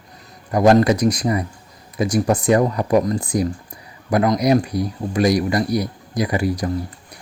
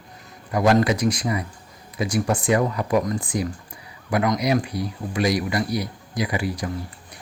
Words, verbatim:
awan ka jing singai ka jing pasiao hapo mensim ban ong em phi ublei udang i ya kari jong